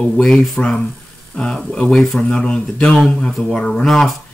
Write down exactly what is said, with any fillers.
away from uh, away from not only the dome, have the water run off,